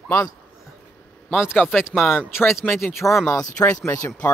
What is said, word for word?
Monster got fixed my transmission charm mouse, the transmission part.